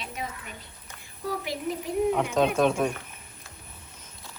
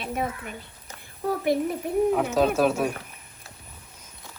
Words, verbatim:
എൻ്റെ മക്കളല്ലേ. ഓ പെണ്ണ് പെണ്ണ് അടുത്ത അടുത്ത അടുത്ത്